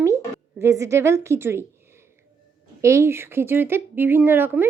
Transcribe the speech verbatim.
আমি ভেজিটেবল খিচুড়ি। এই খিচুড়িতে বিভিন্ন রকমের